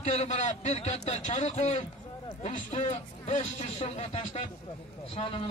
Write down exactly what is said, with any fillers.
Mana bir katta chari qo'y, usti besh yuz so'mga tashlab solinadi.